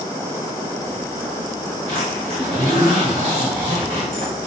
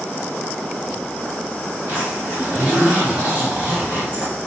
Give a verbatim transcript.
(no speech)